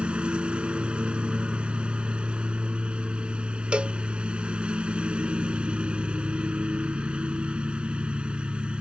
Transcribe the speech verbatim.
(no speech)